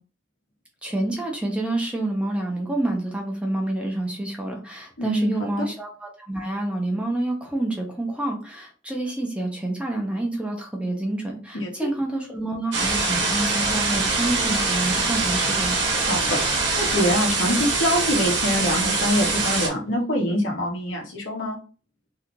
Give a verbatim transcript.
全价全阶段试用的猫粮能够满足大部分猫咪的日常需求了，但是嗯，幼好的。猫消耗蛋白呀，老年猫呢要控制控矿，这些细节全价粮难以做到特别的精准。也对。健康特殊的猫呢，还是选安全价位、通用的粮更合适的。好的，那主人啊长期交替喂天然粮和商业配方粮，那会影响猫咪营养吸收吗？